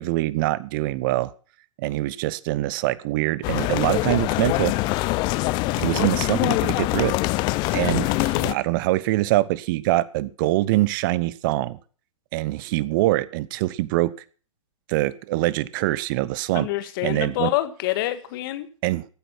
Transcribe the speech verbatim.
really not doing well, and he was just in this like weird, and a lot of times it's mental. He was in the slump to get through it, and I don't know how he figured this out, but he got a golden shiny thong, and he wore it until he broke the alleged curse, you know, the slump. Understandable. And then when, get it, Queen? And